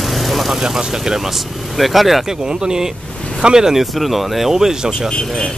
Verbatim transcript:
そんな感じで話しかけられます。で、彼ら結構本当にカメラに映るのはね、欧米人と違ってね、